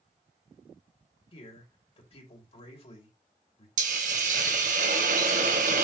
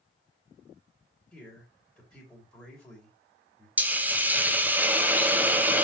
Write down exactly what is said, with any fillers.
Here, the people bravely